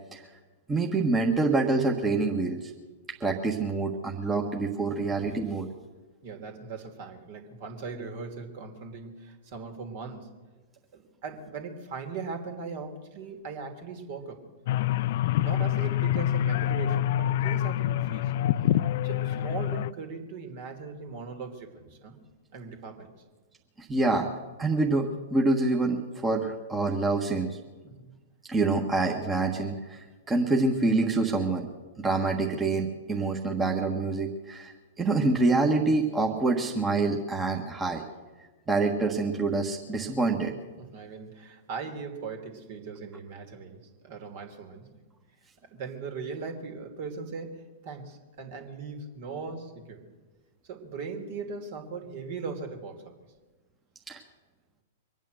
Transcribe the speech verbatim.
Maybe mental battles are training wheels. Practice mode unlocked before reality mode. Yeah, that's that's a fact. Like once I rehearsed confronting someone for months, and when it finally happened, I actually I actually spoke up, not as a big as a memorization, but at least I can feast. So small win credit to imaginary monologues depends, huh? I mean departments. Yeah, and we do we do this even for our love scenes. You know, I imagine confessing feelings to someone, dramatic rain, emotional background music. You know, in reality, awkward smile and hi. Directors include us disappointed. I mean, I give poetic speeches in imaginings, uh, romance moments. Like, uh, then the real life pe- uh, person say thanks and and leaves no secure. So brain theater suffered heavy loss at the box office.